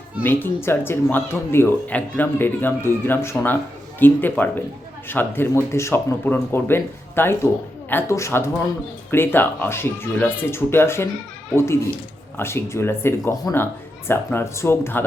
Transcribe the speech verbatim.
Making চার্জের মাধ্যম দিয়েও এক গ্রাম দেড় গ্রাম দুই গ্রাম সোনা কিনতে পারবেন। সাধ্যের মধ্যে স্বপ্ন পূরণ করবেন, তাই তো এত সাধারণ ক্রেতা আশিক জুয়েলার্সে ছুটে আসেন প্রতিদিন। আশিক জুয়েলার্সের গহনা যা আপনার চোখ ধাঁধা